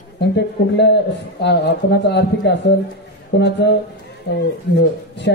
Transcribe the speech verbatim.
मग ते कुठल्या कोणाचं आर्थिक असेल, कोणाचं